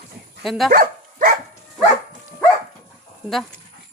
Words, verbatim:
എന്താ എന്താ